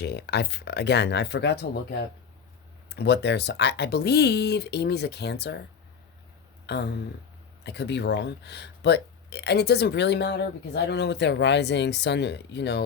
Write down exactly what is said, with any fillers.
I again, I forgot to look at what they're, so I, I believe Amy's a Cancer. Um, I could be wrong, but, and it doesn't really matter because I don't know what their rising sun, you know,